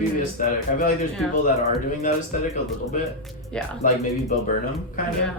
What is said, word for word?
the aesthetic. I feel like there's yeah. people that are doing that aesthetic a little bit. Yeah. Like maybe Bo Burnham, kind of. Yeah.